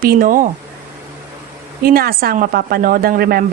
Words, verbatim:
Pino. Inaasang mapapanood ang Remember